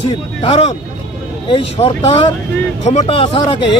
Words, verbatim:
কারণ এই সরকার ক্ষমতা আসার আগে